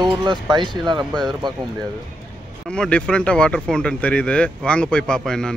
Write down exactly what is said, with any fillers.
ஊரில் ஸ்பைசிலாம் ரொம்ப எதிர்பார்க்க முடியாது. நம்ம டிஃப்ரெண்ட்டாக வாட்டர் ஃபவுண்டன் தெரியுது, வாங்க போய் பார்ப்போம் என்னன்னு.